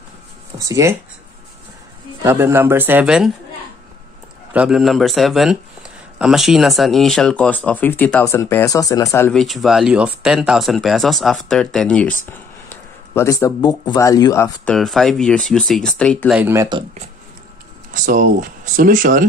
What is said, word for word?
O, sige. Problem number seven. Problem number seven. A machine has an initial cost of fifty thousand pesos and a salvage value of ten thousand pesos after ten years. What is the book value after five years using straight line method? So, solution.